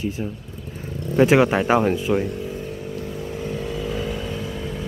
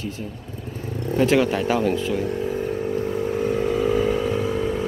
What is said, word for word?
机车，因为这个逮到很衰。